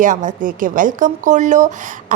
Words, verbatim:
আমাদেরকে ওয়েলকাম করলো।